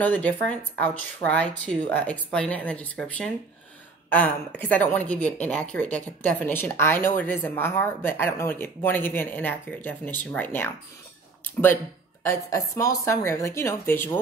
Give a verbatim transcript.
know the difference, I'll try to uh, explain it in the description. Um, because I don't want to give you an inaccurate de definition. I know what it is in my heart, but I don't know what it, want to give you an inaccurate definition right now. But a, a small summary of, like, you know, visual.